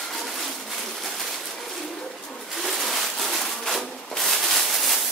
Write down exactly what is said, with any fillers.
(no speech)